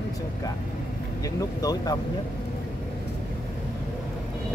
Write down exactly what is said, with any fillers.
Suốt cả những lúc tối tăm nhất